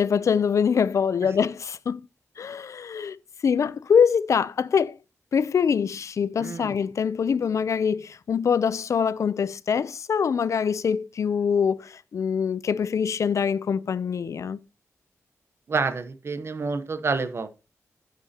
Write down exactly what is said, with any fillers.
Stai facendo venire voglia adesso. Sì, ma curiosità, a te preferisci Mh. passare il tempo libero magari un po' da sola con te stessa o magari sei più, mhmm, che preferisci andare in compagnia? Guarda, dipende molto dalle vo